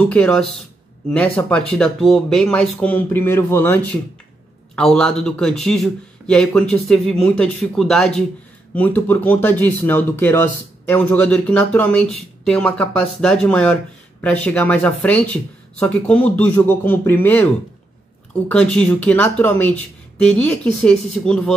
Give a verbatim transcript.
O Queiroz nessa partida atuou bem mais como um primeiro volante ao lado do Cantígio, e aí o Corinthians teve muita dificuldade muito por conta disso, né? O Duqueiroz é um jogador que naturalmente tem uma capacidade maior para chegar mais à frente, só que como o Du jogou como primeiro, o Cantígio, que naturalmente teria que ser esse segundo volante,